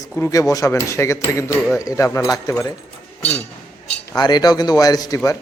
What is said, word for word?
স্ক্রুকে বসাবেন সেক্ষেত্রে কিন্তু এটা আপনার লাগতে পারে। হুম আর এটাও কিন্তু ওয়্যার স্টিপার।